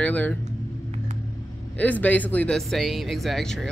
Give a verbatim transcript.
trailer. It's basically the same exact trailer.